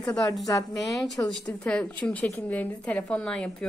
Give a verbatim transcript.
Ne kadar düzeltmeye çalıştık. Çünkü çekimlerimizi telefonla yapıyoruz.